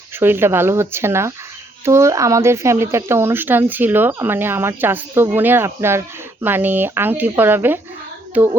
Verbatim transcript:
শরীরটা ভালো হচ্ছে না। তো আমাদের ফ্যামিলিতে একটা অনুষ্ঠান ছিল, মানে আমার চাচাতো বোনের আপনার মানে আংটি পরাবে। তো